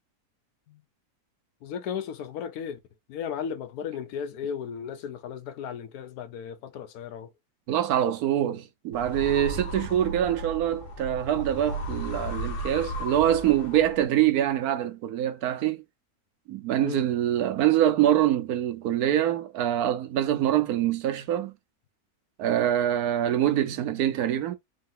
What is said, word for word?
ازيك يا يوسف؟ اخبارك ايه؟ ايه يا معلم، اخبار الامتياز ايه والناس اللي خلاص داخله على الامتياز بعد فتره قصيره اهو؟ خلاص على وصول بعد ست شهور كده إن شاء الله ت- هبدأ بقى في ال- الامتياز اللي هو اسمه بيئة تدريب يعني بعد الكلية بتاعتي. بنزل امم. بنزل أتمرن في الكلية، آه، بنزل أتمرن في المستشفى آه، لمدة سنتين تقريبا.